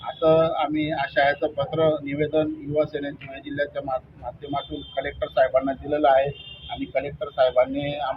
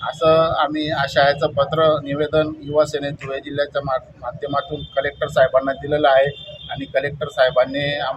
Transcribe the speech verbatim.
असं आम्ही शाळेचं पत्र निवेदन युवा सेनेत धुळे जिल्ह्याच्या मा माध्यमातून कलेक्टर साहेबांना दिलेलं आहे आणि कलेक्टर साहेबांनी